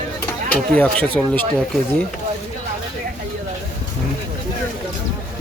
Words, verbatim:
Copy একশো চল্লিশ টাকা কেজি।